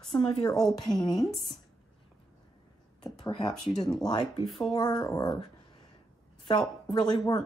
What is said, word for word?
some of your old paintings that perhaps you didn't like before or felt really weren't